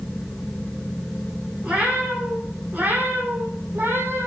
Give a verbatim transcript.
(no speech)